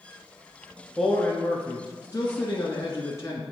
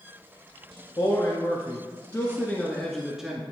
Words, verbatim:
Old and Murphy, still sitting on the edge of the tent,